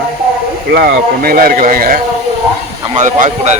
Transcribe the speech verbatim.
ஃபுல்லாக பொண்ணுங்களாம் இருக்கிறாங்க. நம்ம அதை பார்க்கக்கூடாது.